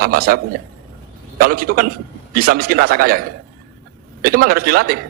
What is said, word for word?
Apa saya punya? Kalau gitu kan bisa miskin rasa kaya itu. Itu memang harus dilatih.